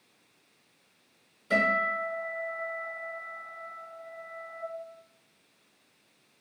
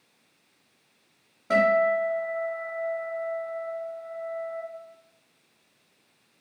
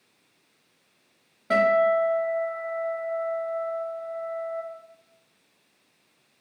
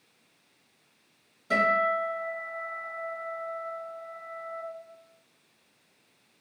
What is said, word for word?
(no speech)